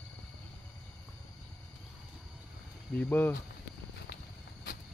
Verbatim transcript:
บีเบอร์